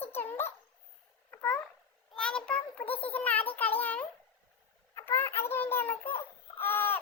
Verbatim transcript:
എത്തിയിട്ടുണ്ട്. അപ്പോൾ ഞാനിപ്പം പുതിയ സീസണിൽ ആദ്യ കളിയാണ്. അപ്പോൾ അതിനുവേണ്ടി നമുക്ക്